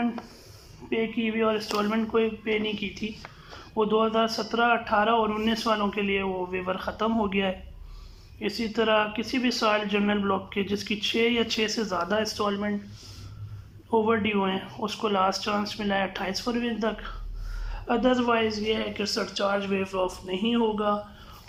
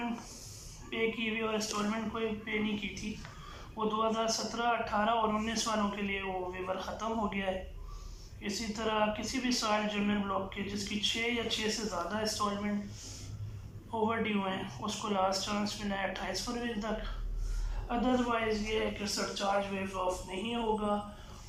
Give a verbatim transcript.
पे की हुई और इंस्टॉलमेंट कोई पे नहीं की थी, वो दो हज़ार सत्रह, अठारह और उन्नीस वालों के लिए वो वेवर ख़त्म हो गया है। इसी तरह किसी भी साल जनरल ब्लॉक के जिसकी छः या छः से ज़्यादा इंस्टॉलमेंट ओवर ड्यू हैं उसको लास्ट चांस मिला है अट्ठाईस फरवरी तक। अदरवाइज़ ये है कि सरचार्ज वेव ऑफ नहीं होगा